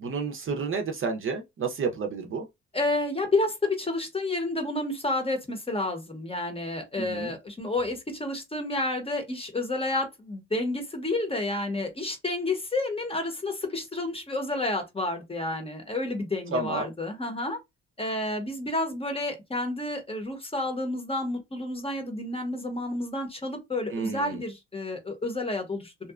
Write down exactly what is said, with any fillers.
Bunun sırrı nedir sence? Nasıl yapılabilir bu? Eee, ya, biraz tabii çalıştığın yerin de buna müsaade etmesi lazım. Yani, Hı hı. eee, şimdi o eski çalıştığım yerde iş özel hayat dengesi değil de, yani, iş dengesinin arasına sıkıştırılmış bir özel hayat vardı, yani. Öyle bir denge Tamam. vardı. Hı hı. Eee, biz biraz, böyle, kendi, eee, ruh sağlığımızdan, mutluluğumuzdan ya da dinlenme zamanımızdan çalıp, böyle, özel Hımm. bir, eee, ö özel hayat oluşturup